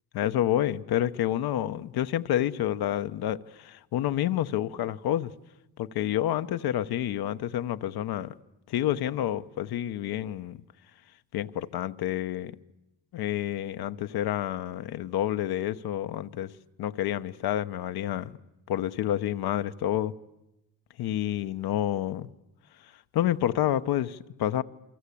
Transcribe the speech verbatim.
A eso voy, pero es que uno, yo siempre he dicho, la, la- uno mismo se busca las cosas, porque yo antes era así, yo antes era una persona, sigo siendo así bien, bien cortante, eh, antes era el doble de eso, antes no quería amistades, me valía, por decirlo así, madres, todo, y no, no me importaba, pues, pasar.